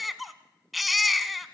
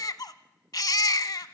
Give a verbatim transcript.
(no speech)